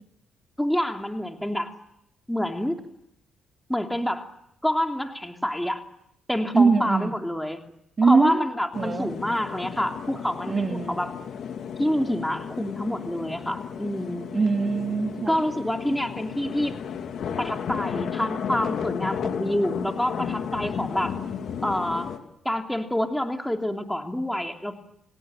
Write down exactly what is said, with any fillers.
ทุกอย่างมันเหมือนเป็นแบบเหมือนเหมือนเป็นแบบก้อนน้ำแข็งใสอะเต็มท้องฟ้าไปหมดเลยเพราะว่ามันแบบมันสูงมากเลยค่ะภูเขามันเป็นภูเขาแบบที่มีหิมะคลุมทั้งหมดเลยอะค่ะอืมก็รู้สึกว่าที่เนี่ยเป็นที่ที่ประทับใจทั้งความสวยงามของวิวแล้วก็ประทับใจของแบบเอ่อการเตรียมตัวที่เราไม่เคยเจอมาก่อนด้วยแล้ว